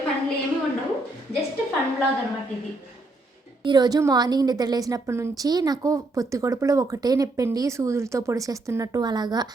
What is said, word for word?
పనులు ఏమి ఉండవు, జస్ట్ ఫన్ బ్లాగ్ అనమాట ఇది. ఈరోజు మార్నింగ్ నిద్రలేసినప్పటి నుంచి నాకు పొత్తి కడుపులో ఒకటే నొప్పండి, సూదులతో పొడిచేస్తున్నట్టు అలాగా.